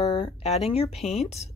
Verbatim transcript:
Adding your paint,